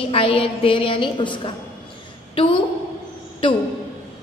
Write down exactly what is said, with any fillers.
आई देर यानी उसका, to to